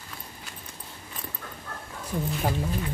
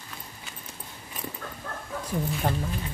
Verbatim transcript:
Cầm